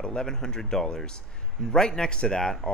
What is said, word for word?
eleven hundred dollars. And right next to that